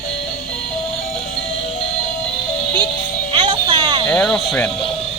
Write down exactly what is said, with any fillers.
Big elephant. Elephant.